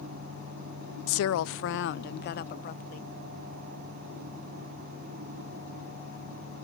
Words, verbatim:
Cyril frowned and got up abruptly.